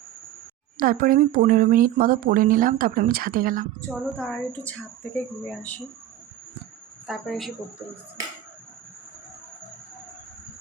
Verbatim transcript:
তারপরে আমি পনেরো মিনিট মতো পড়ে নিলাম, তারপরে আমি ছাদে গেলাম। চলো তার আগে একটু ছাদ থেকে ঘুরে আসি, তারপরে এসে পড়তে বসছি।